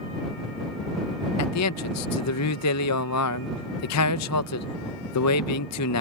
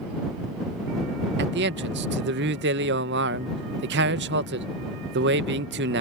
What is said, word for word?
At the entrance to the Rue de Lyon Marne, the carriage halted, the way being too narrow.